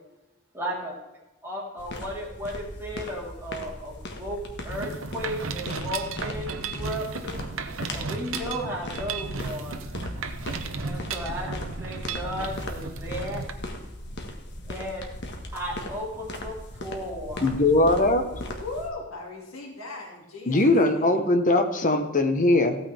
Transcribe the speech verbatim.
like a, a, a what it what it said, a, a, a broke earthquake and volcanic eruption. And we know how those are. And so I just thank God for that. And I open the floor. Daughter, I received that. You done opened up something here.